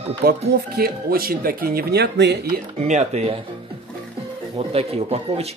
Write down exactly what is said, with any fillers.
Упаковки очень такие невнятные и мятые. Вот такие упаковочки.